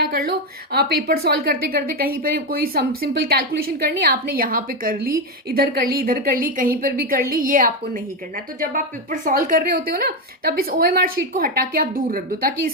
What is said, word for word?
कर लो, paper solve करते करते कहीं पर कोई सिंपल कैलकुलेशन करनी, आपने यहाँ पे कर ली, इधर कर ली, इधर कर ली, कहीं पर भी कर ली, ये आपको नहीं करना। तो जब आप पेपर सॉल्व कर रहे होते हो ना, तब इस ओएमआर शीट को हटा के आप दूर रख दो, ताकि